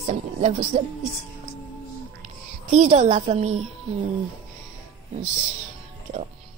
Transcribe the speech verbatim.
level seventy-six. Please don't laugh at me. Mm.